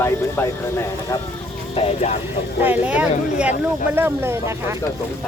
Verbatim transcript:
ใบเหมือนใบกระแหน่นะครับแต่ยางสองคนแต่แล้วทุเรียนลูกมาเริ่มเลยนะคะ